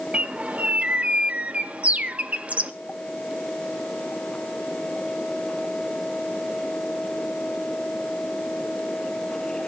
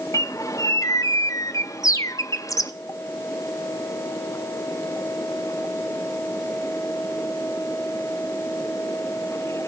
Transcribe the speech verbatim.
(no speech)